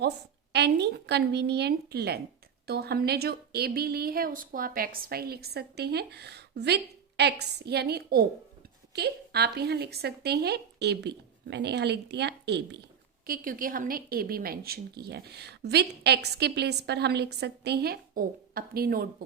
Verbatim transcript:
Of any convenient length, तो हमने जो ए बी ली है उसको आप एक्स वाई लिख सकते हैं विद एक्स यानी ओ के, आप यहाँ लिख सकते हैं ए बी, मैंने यहाँ लिख दिया ए बी के क्योंकि हमने ए बी मेंशन किया है। विद एक्स के प्लेस पर हम लिख सकते हैं ओ अपनी नोटबुक